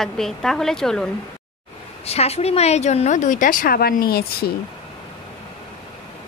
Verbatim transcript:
লাগবে। তাহলে চলুন। শাশুড়ি মায়ের জন্য দুইটা সাবান নিয়েছি।